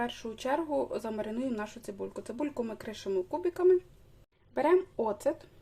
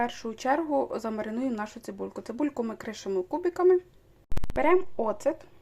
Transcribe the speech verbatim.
В першу чергу замаринуємо нашу цибульку. Цибульку ми кришимо кубиками. Беремо оцет